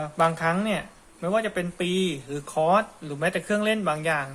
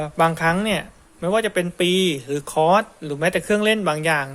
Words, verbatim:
บางครั้งเนี่ยไม่ว่าจะเป็นปีหรือคอร์สหรือแม้แต่เครื่องเล่นบางอย่าง